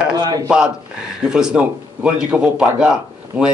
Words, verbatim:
Desculpado. E eu falei assim, não, quando eu digo que eu vou pagar,